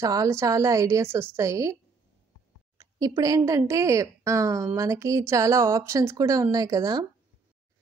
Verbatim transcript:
చాలా చాలా ఐడియాస్ వస్తాయి. ఇప్పుడేంటంటే ఆహ్, మనకి చాలా ఆప్షన్స్ కూడా ఉన్నాయి కదా!